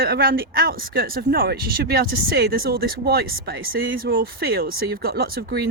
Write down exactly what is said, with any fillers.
Around the outskirts of Norwich, you should be able to see there's all this white space. So these are all fields, so you've got lots of green